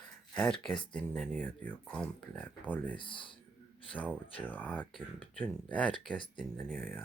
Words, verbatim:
Herkes dinleniyor diyor. Komple polis, savcı, hakim, bütün herkes dinleniyor ya.